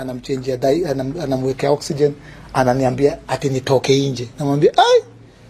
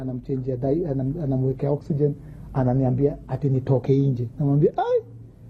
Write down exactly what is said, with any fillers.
anamchangia dai, anam, anamwekea oxygen, ananiambia ati nitoke nje. Namwambia ai